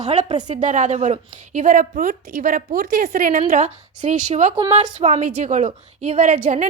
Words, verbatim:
ಬಹಳ ಪ್ರಸಿದ್ಧರಾದವರು. ಇವರ ಪೂರ್ತಿ ಇವರ ಪೂರ್ತಿ ಹೆಸರೇನೆಂದ್ರೆ ಶ್ರೀ ಶಿವಕುಮಾರ ಸ್ವಾಮೀಜಿಗಳು. ಇವರ ಜನನ